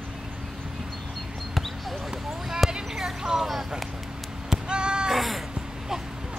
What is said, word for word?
I didn't hear a call.